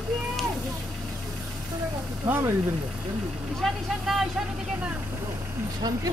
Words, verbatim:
हाँ मैं इधर में ईशान ईशान ना ईशान दिखे ना ईशान के